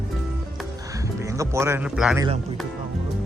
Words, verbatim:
இப்போ எங்கே போகிறேன்னு பிளானிலாம் போயிட்டு